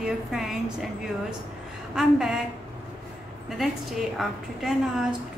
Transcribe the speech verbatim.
Dear friends and viewers, I'm back the next day after ten hours